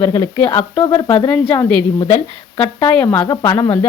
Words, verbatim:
இவர்களுக்கு அக்டோபர் பதினஞ்சாம் தேதி முதல் கட்டாயமாக பணம் வந்து